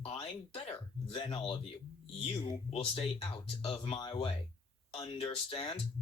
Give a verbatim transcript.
I'm better than all of you. You will stay out of my way. Understand?